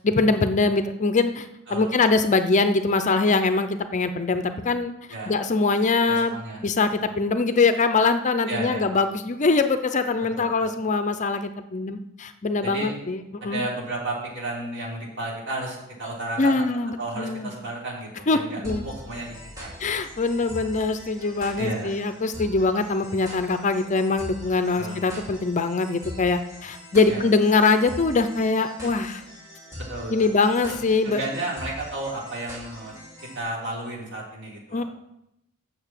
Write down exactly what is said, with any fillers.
Dipendem-pendem gitu, mungkin mungkin Oh. ada sebagian gitu masalah yang emang kita pengen pendam, tapi kan Ya, nggak semuanya nggak semuanya. bisa kita pendem gitu ya, Kak, malah entar Iya nantinya nggak iya. bagus juga ya buat kesehatan Betul mental kalau betul. semua masalah kita pendem. Bener Jadi, banget sih, ada mhm. beberapa pikiran yang di kepala kita harus kita utarakan at Nah, atau harus kita betul. sebarkan gitu, biar nggak numpuk semuanya di kita. Bener bener, setuju banget sih, Iya. aku setuju banget sama pernyataan Kakak gitu, emang dukungan orang Betul. sekitar tuh penting banget gitu, kayak jadi Iya. pendengar aja tuh udah kayak, wah Betul ini betul. banget sih be Seenggaknya mereka tahu apa yang, eee, kita laluin saat ini gitu. Mmm.